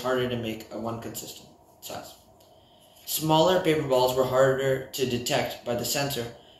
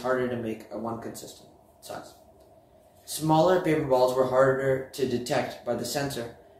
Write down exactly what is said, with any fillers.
harder to make a one consistent size. Smaller paper balls were harder to detect by the sensor